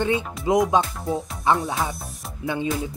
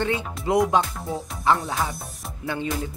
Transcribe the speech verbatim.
Straight blowback po ang lahat ng unit